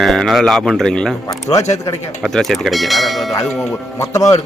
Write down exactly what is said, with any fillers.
நல்லா லாபம்ன்றீங்களா? பத்து ரூபா சேர்த்து கிடைக்கும். பத்து ரூபா சேர்த்து கிடைக்கும். அது மொத்தமாக